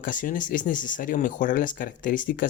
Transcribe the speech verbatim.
ocasiones es necesario mejorar las características